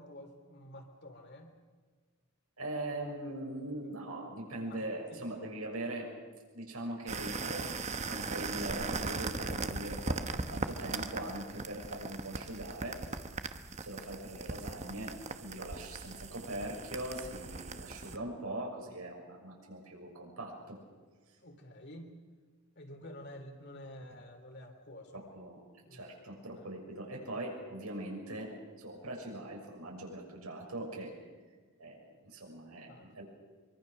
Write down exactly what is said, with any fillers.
un mattone? Eh, no, dipende, insomma, devi avere, diciamo che tanto tempo anche per farlo un po' asciugare. Se lo fai per le lasagne, quindi lo lascio senza coperchio, si asciuga un po', così è un, un attimo più compatto. Ok, e dunque non è, non è, non è acquoso. Troppo, certo, troppo liquido. E poi ovviamente sopra ci va il formaggio grattugiato che è, insomma, è, è